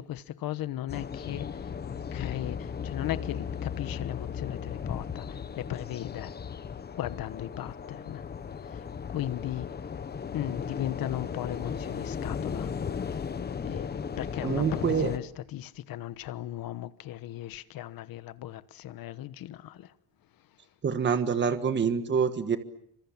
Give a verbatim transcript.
queste cose non è che crei, cioè non è che capisce l'emozione e te le porta, le prevede guardando i pattern, quindi mm, diventano un po' le emozioni scatola, eh, perché è una progressione statistica, non c'è un uomo che riesce, che ha una rielaborazione originale. Tornando all'argomento, ti direi